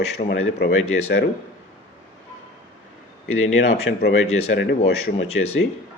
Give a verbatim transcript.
Washroom అనేది provide చేశారు. ఇది ఇండియన్ ఆప్షన్ ప్రొవైడ్ చేశారండి. వాష్రూమ్ వచ్చేసి